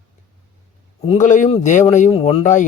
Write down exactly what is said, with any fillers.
உங்களையும் தேவனையும் ஒன்றாய்